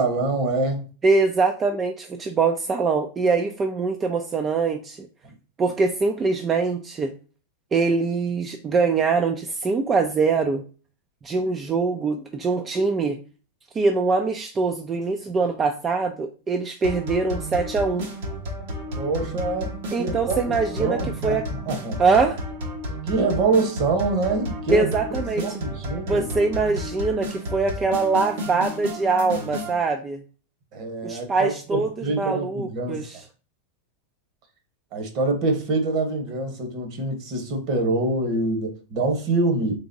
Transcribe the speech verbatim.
Salão, é? Exatamente, futebol de salão. E aí foi muito emocionante, porque simplesmente eles ganharam de cinco a zero de um jogo, de um time que num amistoso do início do ano passado, eles perderam de sete a um. Poxa. Então você imagina que foi a... Hã? Que revolução, né? Que Exatamente. Revolução. Você imagina que foi aquela lavada de alma, sabe? É, Os pais todos malucos. A história perfeita da vingança de um time que se superou e dá um filme.